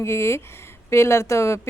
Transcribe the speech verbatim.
పిల్లర్తో